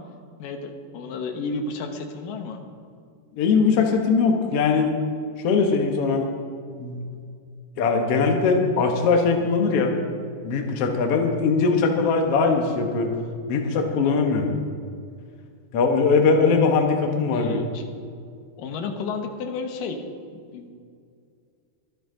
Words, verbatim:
Neydi? Onun adı iyi bir bıçak setin var mı? Ya iyi bir bıçak setim yok. Yani şöyle söyleyeyim sana. Ya genellikle aşçılar şey kullanır ya. Büyük bıçaklar. Ben ince bıçakla daha, daha iyi iş yapıyorum. Büyük bıçak kullanamıyorum. Ya öyle, öyle, öyle bir handikapım var benim. İlginç. Onların kullandıkları böyle şey